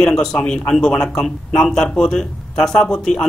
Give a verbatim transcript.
ஸ்ரீரங்க சுவாமியின் அன்பு வணக்கம். நாம் தற்போது தசாபுத்தி